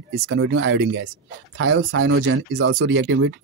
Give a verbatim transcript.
is converting iodine gas. Thiocyanogen is also reacting with